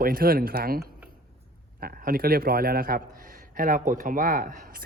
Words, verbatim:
กด enter หนึ่งครั้งอ่ะเท่านี้ก็เรียบร้อยแล้วนะครับให้เรากดคำว่า